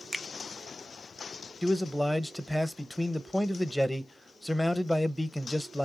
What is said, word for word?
She was obliged to pass between the point of the jetty, surmounted by a beacon just like